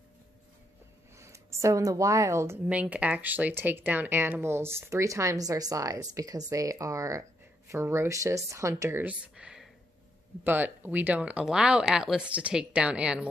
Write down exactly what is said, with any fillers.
So in the wild, mink actually take down animals three times their size because they are ferocious hunters. But we don't allow Atlas to take down animals